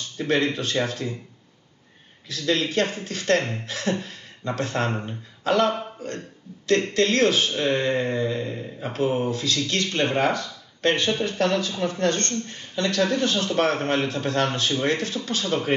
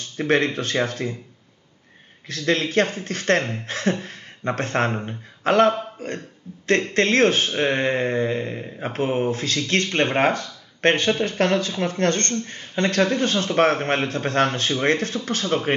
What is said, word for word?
την περίπτωση αυτή. Και στην τελική αυτοί τι φταίνε να πεθάνουν. Αλλά τε, τελείως ε, από φυσικής πλευράς, περισσότερες πιθανότητες έχουν αυτοί να ζήσουν, ανεξαρτήτως αν στο παράδειγμα λέει ότι θα πεθάνουν σίγουρα. Γιατί αυτό πώς θα το κρίνει?